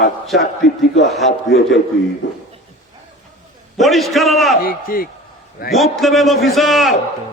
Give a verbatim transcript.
আর চাকরি থেকে হাত দিয়ে যাইতে পরিষ্কার বুথ লেভেল অফিসার